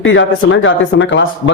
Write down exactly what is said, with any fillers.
जाते समय जाते समय क्लास